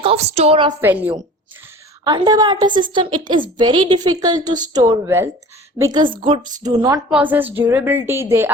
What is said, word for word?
of store of value. Under barter system, it is very difficult to store wealth because goods do not possess durability. They